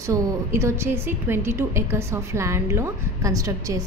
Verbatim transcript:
so ఇది వచ్చేసి twenty two acres of ల్యాండ్లో కన్స్ట్రక్ట్ చేసి